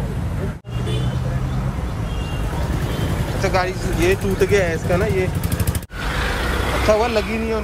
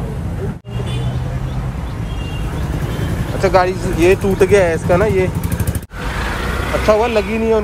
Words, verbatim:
अच्छा गाड़ी ये टूट गया है इसका ना, ये अच्छा हुआ लगी नहीं है।